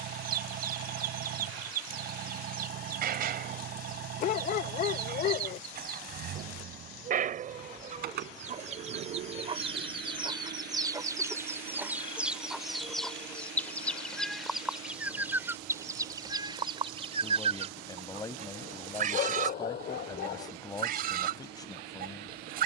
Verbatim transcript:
Believe me, although this is perfect, there are some blogs and a big snap on